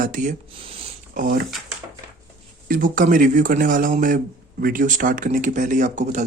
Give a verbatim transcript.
आती है। और इस बुक का मैं रिव्यू करने वाला हूँ। मैं वीडियो स्टार्ट करने के पहले ही आपको बता